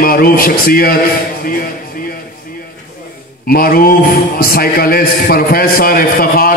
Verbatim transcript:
मारूफ शख्सियत, मारूफ cyclist, professor Iftikhar